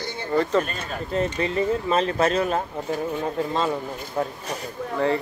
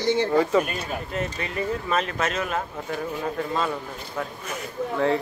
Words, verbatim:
ওই তো বিল্ডিং এর মালিক বাড়িওয়ালা ওদের ওনাদের মাল ওনাদের বাড়ি